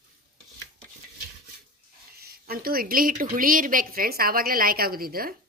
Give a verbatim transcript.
ಅಂತೂ ಇಡ್ಲಿ ಹಿಟ್ಟು ಹುಳಿ ಇರ್ಬೇಕು ಫ್ರೆಂಡ್ಸ್, ಆವಾಗಲೇ ಲಾಯ್ಕ್ ಆಗೋದು ಇದು.